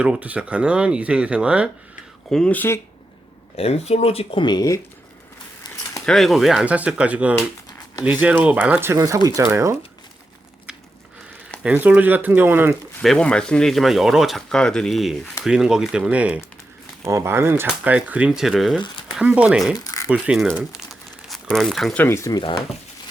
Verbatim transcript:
로부터 시작하는 이세계 생활 공식 엔솔로지 코믹. 제가 이걸 왜 안 샀을까? 지금 리제로 만화책은 사고 있잖아요. 엔솔로지 같은 경우는 매번 말씀드리지만 여러 작가들이 그리는 거기 때문에 어, 많은 작가의 그림체를 한 번에 볼 수 있는 그런 장점이 있습니다.